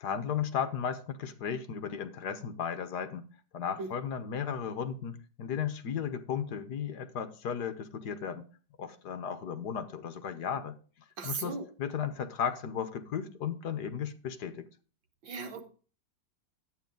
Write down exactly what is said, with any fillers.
Verhandlungen starten meist mit Gesprächen über die Interessen beider Seiten. Danach folgen dann mehrere Runden, in denen schwierige Punkte wie etwa Zölle diskutiert werden, oft dann auch über Monate oder sogar Jahre. Ach Am Schluss so. wird dann ein Vertragsentwurf geprüft und dann eben ges- bestätigt. Ja,